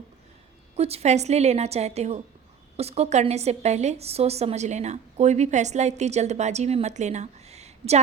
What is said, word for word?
कुछ फैसले लेना चाहते हो, उसको करने से पहले सोच समझ लेना। कोई भी फैसला इतनी जल्दबाजी में मत लेना।